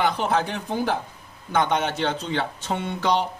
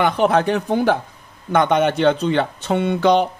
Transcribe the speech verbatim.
后排跟风的，那大家就要注意了，冲高